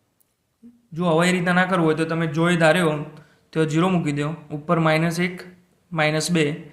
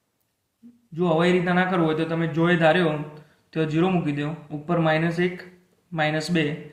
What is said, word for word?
જો હવે એ રીતના ના કરવું હોય તો તમે જોઈ ધાર્યો તો ઝીરો મૂકી દો, ઉપર માઇનસ એક માઇનસ બે